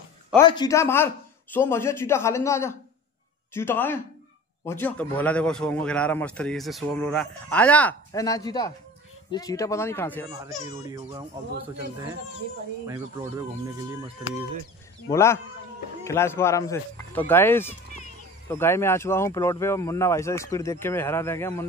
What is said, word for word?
ओए चीटा है बाहर, सोम भजिया चीटा खा लेंगे, आजा चीटा है भजिया। तो भोला देखो सोम को खिला रहा मस्त तरीके से, सोम रो रहा आजा है ना चीटा। ये चीटा पता नहीं कहाँ से नहारे की रोडी होगा। अब दोस्तों चलते हैं वहीं पे प्लॉट पे घूमने के लिए मस्त तरीके से। बोला खिला इसको आराम से। तो गाइस तो गाय में आ चुका हूँ प्लॉट पे और मुन्ना भाई साहब स्पीड देख के मैं हैरान रह गया।